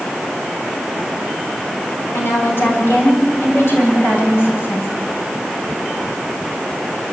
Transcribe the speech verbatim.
And our champion, individual medal success.